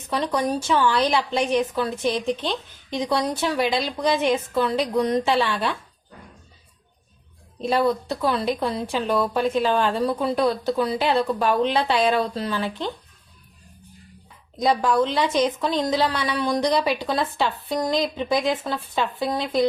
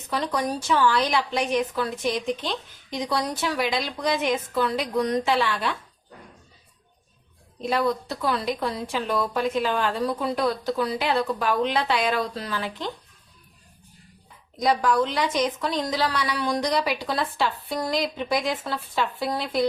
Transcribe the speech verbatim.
తీసుకొని కొంచెం oil apply చేసుకోండి చేతికి. ఇది కొంచెం వెడల్పుగా చేసుకోండి, గుంతలాగా ఇలా ఒత్తుకోండి. కొంచెం లోపలికి ఇలా అదుముకుంటూ ఒత్తుకుంటే అదొక బౌల్లా తయారవుతుంది మనకి. ఇలా బౌల్లా చేసుకొని ఇందులో మనం ముందుగా పెట్టుకున్న స్టఫింగ్ని, ప్రిపేర్ చేసుకున్న స్టఫింగ్ని ఫిల్